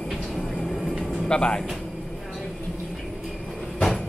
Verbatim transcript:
Bye bye.